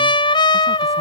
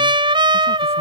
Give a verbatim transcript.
Achei